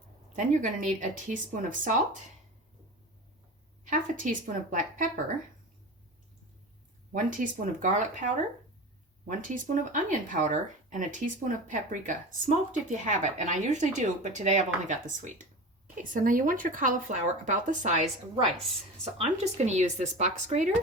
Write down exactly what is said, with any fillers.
Then you're going to need a teaspoon of salt, half a teaspoon of black pepper, one teaspoon of garlic powder, one teaspoon of onion powder, and a teaspoon of paprika, smoked if you have it, and I usually do, but today I've only got the sweet. Okay, so now you want your cauliflower about the size of rice. So I'm just going to use this box grater